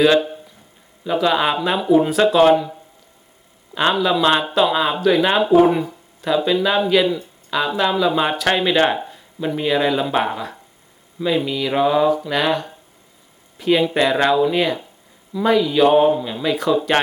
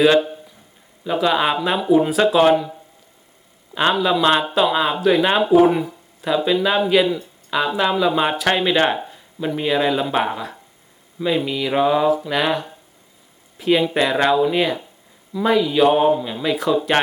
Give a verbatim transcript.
เดือดแล้วก็อาบน้ำอุ่นซะก่อนน้ำละหมาดต้องอาบด้วยน้ำอุ่นถ้าเป็นน้ำเย็นอาบน้ำละหมาดใช้ไม่ได้มันมีอะไรลำบากอ่ะไม่มีหรอกนะเพียงแต่เราเนี่ยไม่ยอมไม่เข้าใจ